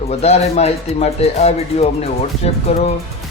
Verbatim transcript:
વધારે માહિતી માટે આ વિડીયો અમને વોટ્સએપ કરો